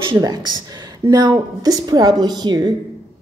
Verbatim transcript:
function of x. Now, this parabola here